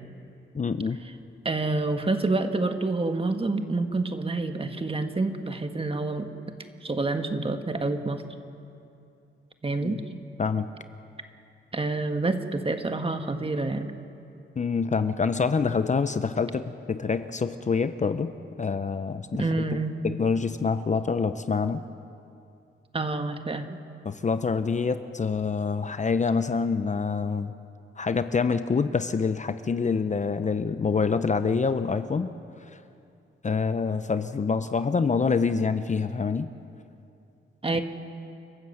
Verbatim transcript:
إمم، إمم. آآ وفي نفس الوقت برضه هو معظم ممكن شغلها يبقى freelancing بحيث إن هو شغلها مش متوفر أوي في مصر. فاهمني؟ فاهمِك. آآ بس، بس هي بصراحة خطيرة يعني. إمم، فاهمِك. أنا صراحةً دخلتها بس دخلت في track software برضه، آآ دخلت في إمم. technology اسمها flutter لو تسمعي عنها. آه، عارفاها. فflutter ديّة حاجة مثلًا حاجة بتعمل كود بس للحاجتين لل للموبايلات العادية والآيفون. آآ فالص صراحةً الموضوع لذيذ يعني فيها، فاهماني؟ أي